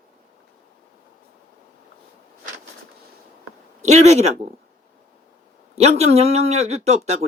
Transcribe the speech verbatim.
일백이라고. 영 점 영영일도 없다고.